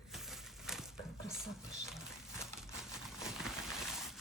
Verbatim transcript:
Краса пішла.